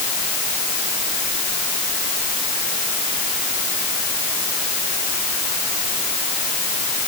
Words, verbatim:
(no speech)